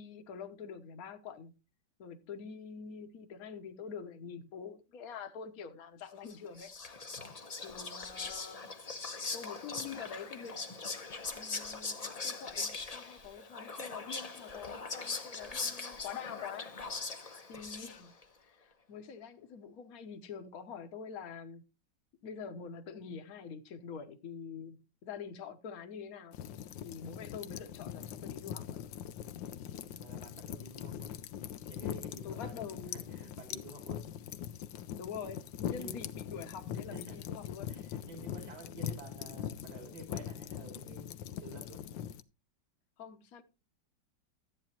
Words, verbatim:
thi cầu lông tôi được giải ba quận, rồi tôi đi thi tiếng Anh thì tôi được giải nhì phố, nghĩa là tôi kiểu làm dạng danh trường ấy. Thì tôi muốn cứ đi vào đấy thì tôi gọi tôi có cái chơi giáo viên mà có chơi giáo viên quá đà quá thì mới xảy ra những sự vụ không hay. Thì trường có hỏi tôi là bây giờ một là tự nghỉ, hai để trường đuổi thì gia đình chọn phương án như thế nào, thì bố mẹ tôi mới lựa chọn là cho tôi đi du học. Tôi bắt đầu bạn đi du học rồi. Đúng rồi, nhân dịp bị đuổi học nên là mình đi du học luôn. Nhưng nhưng mà chẳng là gia đình bạn bạn ở thì quay lại hay là ở từ lần luôn? Không, sao